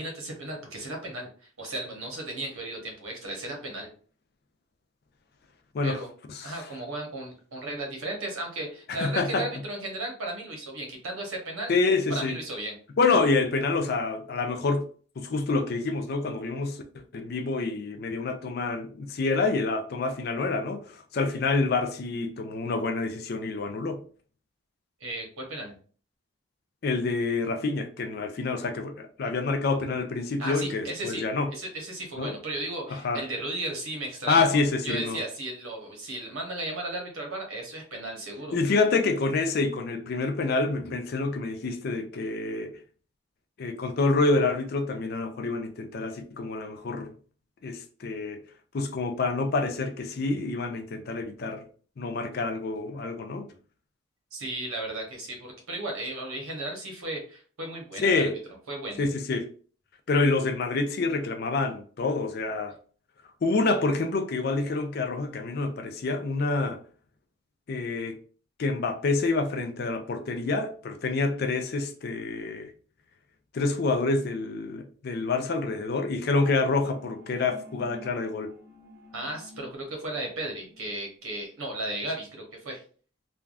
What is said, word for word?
Imagínate ese penal, porque ese era penal. O sea, no se tenía que haber ido tiempo extra, ese era penal. Bueno, Pero, pues, ajá, como juegan con, con reglas diferentes, aunque la verdad es que el árbitro en general para mí lo hizo bien. Quitando ese penal, sí, sí, para mí lo sí. hizo bien. Bueno, y el penal, o sea, a lo mejor, pues justo lo que dijimos, ¿no? Cuando vimos en vivo y me dio una toma, sí era, y la toma final no era, ¿no? O sea, al final el V A R sí tomó una buena decisión y lo anuló. Eh, ¿Cuál penal? El de Rafinha, que al final, o sea, que lo habían marcado penal al principio Ah, y que sí, ese después sí, ya no, ese, ese sí fue bueno, ¿no? pero yo digo, el Ajá. de Rudiger sí me Ah, extrañó. sí, ese Yo sí, decía, no. si, lo, si le mandan a llamar al árbitro al V A R, eso es penal Y seguro. fíjate que con ese y con el primer penal me pensé en lo que me dijiste de que eh, con todo el rollo del árbitro también a lo mejor iban a intentar así como a lo mejor, este, pues como para no parecer que sí, iban a intentar evitar no marcar algo, algo, ¿no? Sí, la verdad que sí, porque, pero igual, eh, en general sí fue, fue muy bueno el Sí, árbitro, fue bueno. sí, sí, sí. Pero los del Madrid sí reclamaban todo, o sea, hubo una, por ejemplo, que igual dijeron que a roja, que a mí no me parecía, una eh, que Mbappé se iba frente a la portería, pero tenía tres, este, tres jugadores del, del Barça alrededor y dijeron que era roja porque era jugada clara de gol. Ah, pero creo que fue la de Pedri, que, que, no, la de Gavi creo que fue.